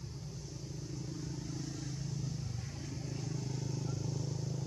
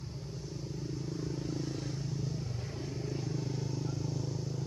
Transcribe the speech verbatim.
(no speech)